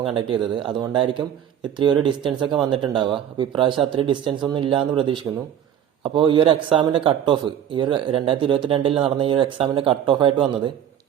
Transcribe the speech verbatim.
Conduct ചെയ്തത്. അതുകൊണ്ടായിരിക്കും ഇത്രയൊരു distance ഒക്കെ വന്നിട്ടുണ്ടാവുക. അപ്പോൾ ഇപ്രാവശ്യം അത്രയും ഡിസ്റ്റൻസ് ഒന്നും ഇല്ല എന്ന് പ്രതീക്ഷിക്കുന്നു. അപ്പോൾ ഈ ഒരു എക്സാമിന്റെ കട്ട് ഓഫ് ഈ ഒരു രണ്ടായിരത്തി ഇരുപത്തി രണ്ടിൽ നടന്ന ഈ ഒരു എക്സാമിന്റെ കട്ട് ഓഫ് ആയിട്ട് വന്നത്